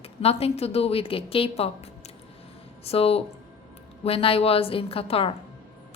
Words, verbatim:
nothing to do with K-pop. So when I was in Qatar,